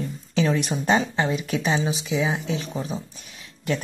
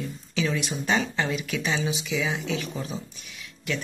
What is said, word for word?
en horizontal a ver qué tal nos queda el cordón.